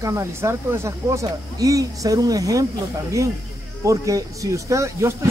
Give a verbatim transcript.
canalizar todas esas cosas y ser un ejemplo también, porque si usted, yo estoy